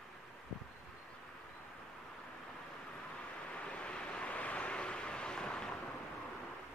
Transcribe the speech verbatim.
(no speech)